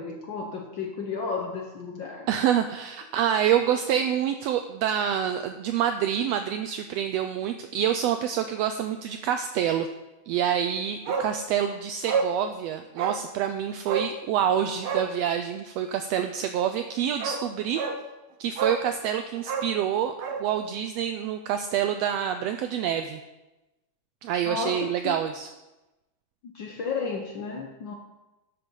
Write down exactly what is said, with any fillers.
Me conta, eu fiquei curiosa desse lugar. Ah, eu gostei muito da de Madrid, Madrid me surpreendeu muito, e eu sou uma pessoa que gosta muito de castelo. E aí, o castelo de Segóvia, nossa, pra mim foi o auge da viagem, foi o castelo de Segóvia, que eu descobri que foi o castelo que inspirou o Walt Disney no castelo da Branca de Neve. Aí eu achei Nossa, legal que isso. diferente, né?